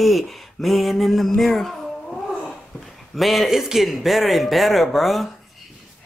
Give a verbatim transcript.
Hey, man, in the mirror. Man, it's getting better and better, bro.